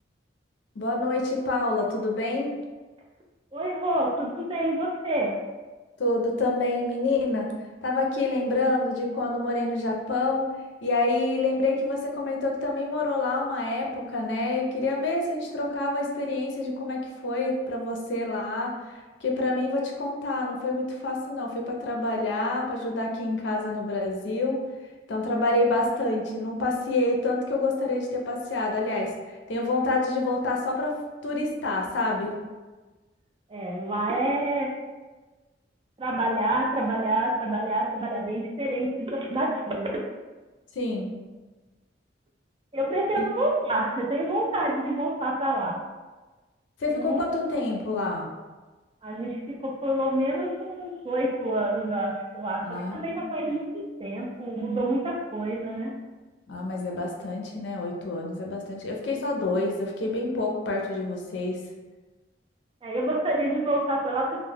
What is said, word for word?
Boa noite, Paula. Tudo bem? Oi, Rô, tudo bem, e você? Tudo também, menina. Tava aqui lembrando de quando morei no Japão e aí lembrei que você comentou que também morou lá uma época, né? Eu queria ver se a gente trocava a experiência de como é que foi para você lá, porque para mim vou te contar, não foi muito fácil não. Fui para trabalhar, para ajudar aqui em casa no Brasil. Então trabalhei bastante, não passeei tanto que eu gostaria de ter passeado. Aliás, tenho vontade de voltar só para turistar, sabe? É, lá é trabalhar, trabalhar, trabalhar, trabalhar, bem diferente do- daqui. Sim. Eu pretendo voltar, eu tenho vontade de voltar para lá. Você ficou Não- quanto tempo lá? A gente ficou pelo menos uns oito anos, acho, lá, só que também Ah, não faz muito tempo, mudou muita coisa, né? ah, mas é bastante, né? Oito anos é bastante. Eu fiquei só dois, eu fiquei bem pouco perto de vocês. É, eu gostaria de voltar para lá